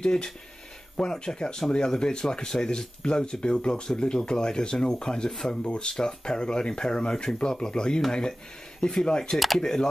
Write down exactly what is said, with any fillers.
did, why not check out some of the other vids? Like I say, there's loads of build blogs with little gliders and all kinds of foam board stuff, paragliding, paramotoring, blah blah blah, you name it. If you liked it, give it a like.